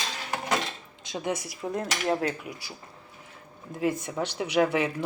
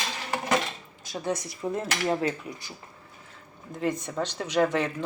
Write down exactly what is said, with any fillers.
Ще десять хвилин і я виключу. Дивіться, бачите, вже видно.